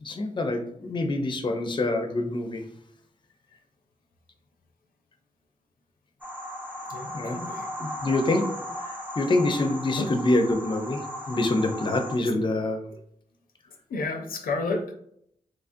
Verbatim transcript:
It's not like maybe this one's a good movie. No? Do you think? Do you think this should, this could be a good movie based on the plot, based on the Yeah, with Scarlett.